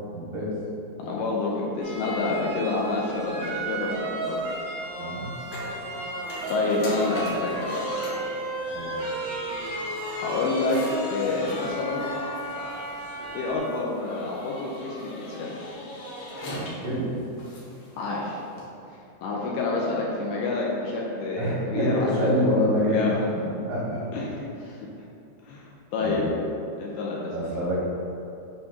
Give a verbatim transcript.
انا برضه كنت سمعتها قبل كده عن اشهر التجارب في الرقصات. طيب انا هقول لك مثلا ايه اكبر عضو في جسم الانسان؟ عارف. على فكره انا بسالك في مجالك بشكل كبير عشان طيب انت اللي هتسأل.